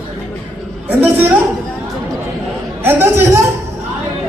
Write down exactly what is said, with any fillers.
എന്താ ചെയ്ത എന്താ ചെയ്ത